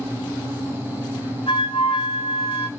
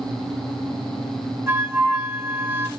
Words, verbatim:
(no speech)